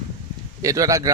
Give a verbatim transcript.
এইটো এটা